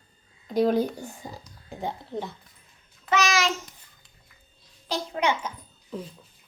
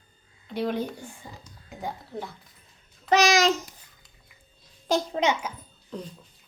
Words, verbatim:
അടിപൊളി ഇതാ ഉണ്ടോ ഇവിടെ വെക്കാം.